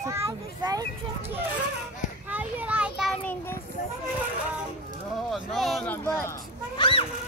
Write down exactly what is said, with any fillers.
It's very tricky. How do you lie down in this um, no, no, thing, no, no. But